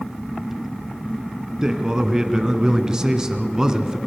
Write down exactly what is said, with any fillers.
Dick, although he had been unwilling to say so, was in fact